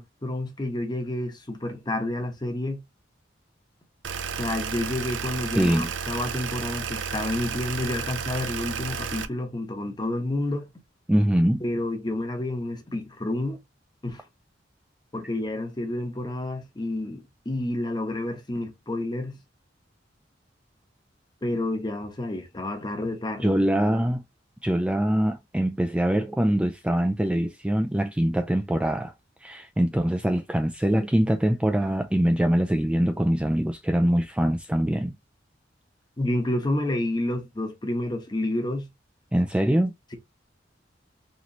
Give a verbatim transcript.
Thrones que yo llegué súper tarde a la serie. O sea, yo llegué cuando ya la Sí, octava temporada se estaba emitiendo, yo alcancé a ver el último capítulo junto con todo el mundo, ujú, pero yo me la vi en un speedrun porque ya eran siete temporadas y, y la logré ver sin spoilers, pero ya, o sea, ya estaba tarde, tarde. Yo la, yo la empecé a ver cuando estaba en televisión la quinta temporada. Entonces alcancé la quinta temporada y me, ya me la seguí viendo con mis amigos que eran muy fans también. Yo incluso me leí los dos primeros libros. ¿En serio? Sí,